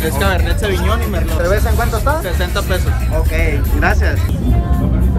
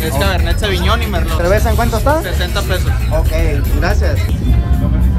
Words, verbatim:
Es Cabernet Sauvignon y Merlot. ¿Cerveza en cuánto está? sesenta pesos. Ok, gracias.